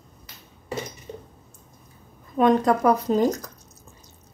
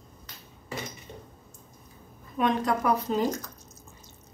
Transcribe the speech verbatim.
one cup of milk,